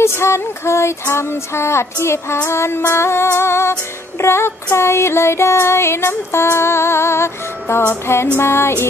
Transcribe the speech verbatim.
ที่ฉันเคยทำชาติที่ผ่านมารักใครเลยได้น้ำตาตอบแทนมาอีก